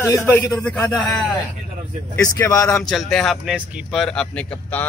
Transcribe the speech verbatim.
भाई की तरफ से खाना है। इसके बाद हम चलते हैं अपने स्कीपर अपने कप्तान